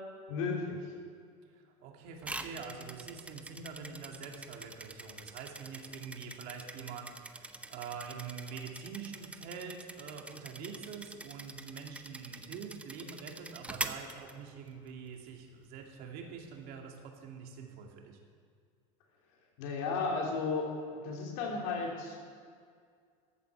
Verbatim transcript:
möglich. Okay, verstehe. Also du siehst den Sinn darin in der Selbstverwirklichung. Das heißt, wenn jetzt irgendwie vielleicht jemand äh, im medizinischen Feld äh, unterwegs ist und Menschen hilft, Leben rettet, aber da jetzt auch nicht irgendwie sich selbst verwirklicht, dann wäre das trotzdem nicht sinnvoll für dich. Naja, also das ist dann halt